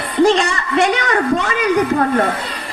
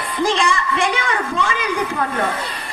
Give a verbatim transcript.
நீங்க வெளியே ஒரு போர்டு எழுதி போடணும்.